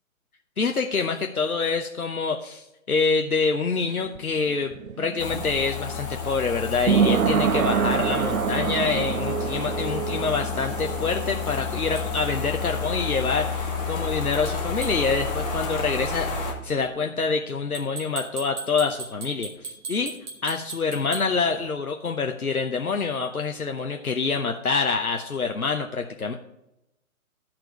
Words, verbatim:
Fíjate que más que todo es como eh, de un niño que prácticamente es bastante pobre, ¿verdad? Y él tiene que bajar la montaña en un clima, en un clima bastante fuerte para ir a, a vender carbón y llevar como dinero a su familia. Y ya después cuando regresa se da cuenta de que un demonio mató a toda su familia. Y a su hermana la logró convertir en demonio. Ah, pues ese demonio quería matar a, a su hermano prácticamente.